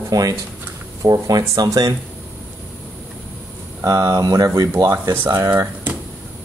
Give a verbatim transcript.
point four point something um, whenever we block this I R.